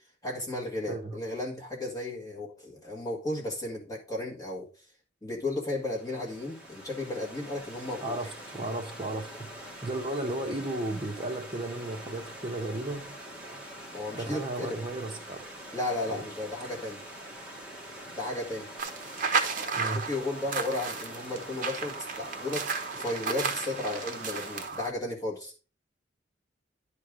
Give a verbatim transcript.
حاجة اسمها الغيلان. مم. الغيلان دي حاجة زي هم وحوش بس متنكرين أو بيتولدوا فيها بني آدمين عاديين، شكل البني آدمين قالك إن هم وحوش. عرفت عرفت عرفت. ده الولد اللي هو ايده بيتقلب كده منه وحاجات كده غريبة. هو مش ده إيده شبه بتتقلب. فيروس بتاع. لا لا لا مش ده، ده حاجة تاني. ده حاجة تاني. مم. الكوكي وغول ده عبارة عن إن هم يكونوا بشر بس دول طفيليات بتسيطر على أي بني آدمين، ده حاجة تانية خالص.